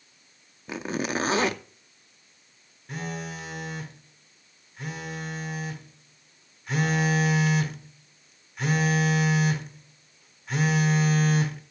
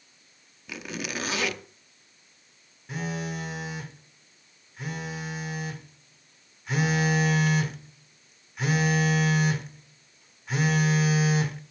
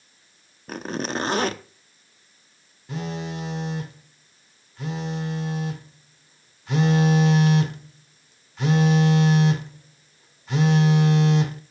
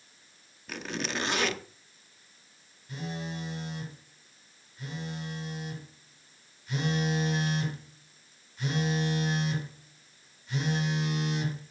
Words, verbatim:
(no speech)